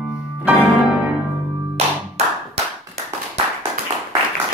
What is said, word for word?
(no speech)